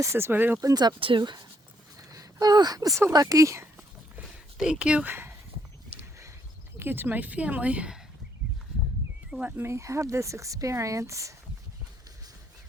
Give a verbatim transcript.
This is what it opens up to. Oh, I'm so lucky. Thank you. Thank you to my family for letting me have this experience.